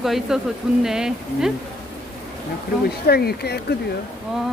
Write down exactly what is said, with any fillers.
가 있어서 좋네. 음. 응? 그리고 어. 시장이 깨끗해요. 어.